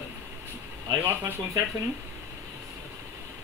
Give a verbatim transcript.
Aí eu acho que foi um certo, não?